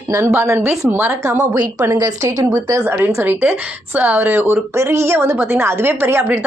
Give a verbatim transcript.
நண்பா நண்பீஸ் மறக்காமல் வெயிட் பண்ணுங்கள், ஸ்டே டியூன் வித் அஸ் அப்படின்னு சொல்லிட்டு ஸோ அவர் ஒரு பெரிய வந்து பார்த்தீங்கன்னா அதுவே பெரிய அப்டேட்